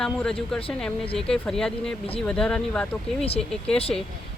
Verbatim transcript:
નામું રજૂ કરશે ને એમને જે કંઈ ફરિયાદીને બીજી વધારાની વાતો કેવી છે એ કહેશે